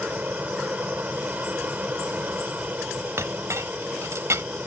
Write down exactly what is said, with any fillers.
(no speech)